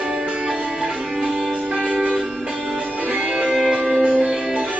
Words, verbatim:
(no speech)